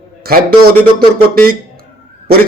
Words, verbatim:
খাদ্য অধিদপ্তর কর্তৃক